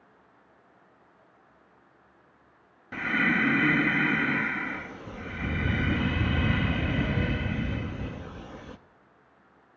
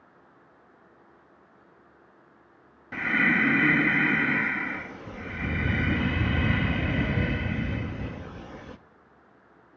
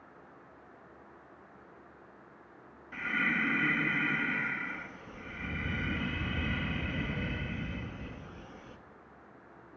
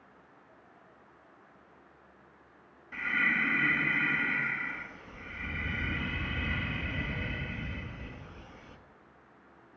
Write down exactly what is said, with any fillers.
(no speech)